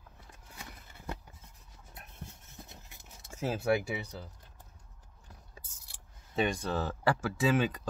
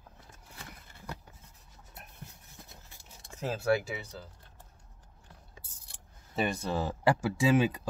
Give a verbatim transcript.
Seems like there's a there's a epidemic